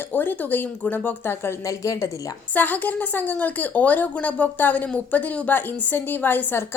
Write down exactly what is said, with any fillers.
ഒരു തുകയും ഗുണഭോക്താക്കൾ നൽകേണ്ടതില്ല. സഹകരണ സംഘങ്ങൾക്ക് ഓരോ ഗുണഭോക്താവിനും മുപ്പത് രൂപ ഇൻസെന്റീവായി സർക്കാർ